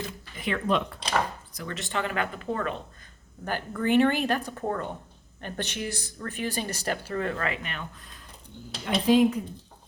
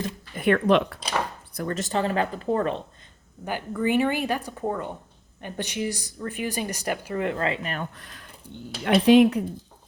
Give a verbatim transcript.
here, look. So we're just talking about the portal. That greenery, that's a portal. But she's refusing to step through it right now. I think